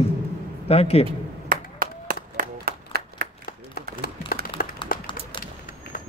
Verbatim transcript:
Thank you.